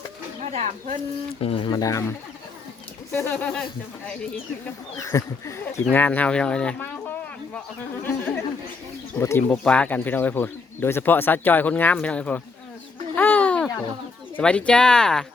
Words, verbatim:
มาดามเพิ่นอืมมาดามทีมงานเฮาพี่น้องเนี่ยบ่ทีมบ่ป้ากันพี่น้องไอ้พูดโดยเฉพาะซัดจอยคนงามพี่น้องไอ้พูดสบายดีจ้า